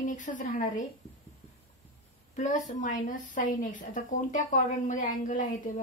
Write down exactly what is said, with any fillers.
एक्सच राहणार आहे plus minus sine x. आता कोणत्या क्वाड्रंटमध्ये अँगल आहे ते